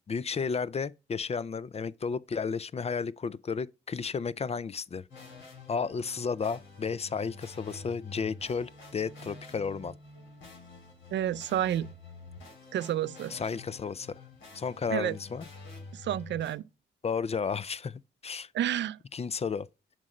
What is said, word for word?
Büyük şehirlerde yaşayanların emekli olup yerleşme hayali kurdukları klişe mekan hangisidir? A. Issızada, B. Sahil kasabası, C. Çöl, D. Tropikal orman. Ee, sahil kasabası. Sahil kasabası. Son Evet, kararınız mı? son karar. Doğru cevap. İkinci soru.